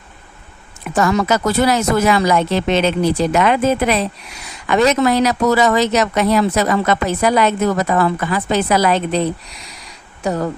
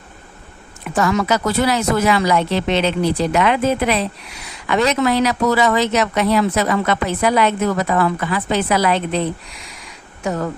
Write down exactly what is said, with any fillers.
तो हमका कुछ नहीं सूझा, हम लाके पेड़ एक नीचे डाल देते रहे। अब एक महीना पूरा हो गया, अब कहीं हमसे हमका पैसा लायक दे, बताओ हम कहाँ से पैसा लायक दे। तो